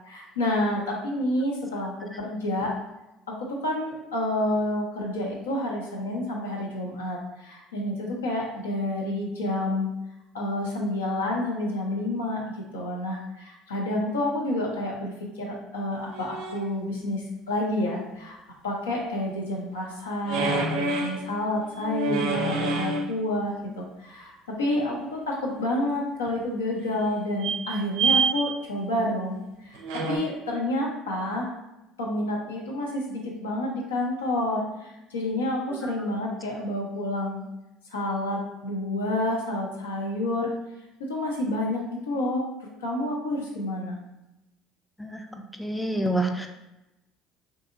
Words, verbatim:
Nah, tapi nih setelah aku kerja, aku tuh kan, eee, kerja itu hari Senin sampai hari Jumat, dan itu tuh kayak dari jam, eee, sembilan sampai jam lima gitu. Nah, kadang tuh aku juga kayak berpikir, eee, apa aku bisnis lagi ya? Apa kek kayak jajan pasar atau jualan salad, sayur, atau salad buah gitu. Tapi aku tuh takut banget kalau itu gagal dan akhirnya aku coba dong. Tapi ternyata peminatnya itu masih sedikit banget di kantor. Jadinya aku sering banget kayak bawa pulang salad buah, salad sayur, itu masih banyak gitu loh. Menurut kamu aku harus gimana? Ah, oke. Wah,